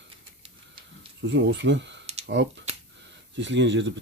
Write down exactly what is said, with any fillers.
Сосын осыны алып тесілген жерді